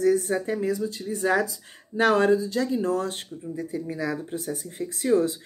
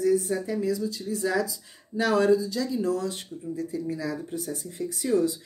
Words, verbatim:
vezes até mesmo utilizados na hora do diagnóstico de um determinado processo infeccioso.